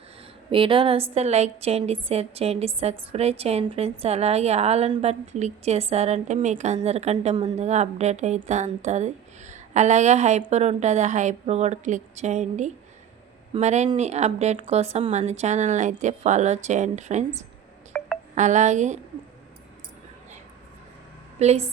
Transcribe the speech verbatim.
Video నచ్చితే like చేయండి, share చేయండి, సబ్స్క్రైబ్ చేయండి ఫ్రెండ్స్. అలాగే ఆల్ అని బటన్ క్లిక్ చేశారంటే మీకు అందరికంటే ముందుగా అప్డేట్ అయితే ఉంటుంది. అలాగే హైపర్ ఉంటుంది, ఆ హైపర్ కూడా క్లిక్ చేయండి. మరిన్ని అప్డేట్ కోసం మన ఛానల్ అయితే ఫాలో చేయండి ఫ్రెండ్స్. అలాగే ప్లీజ్